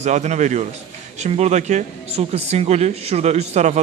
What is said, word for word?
adını veriyoruz. Şimdi buradaki sulcus singuli şurada üst tarafa